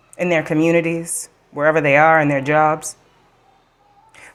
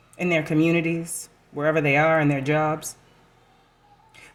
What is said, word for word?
in their communities, wherever they are in their jobs.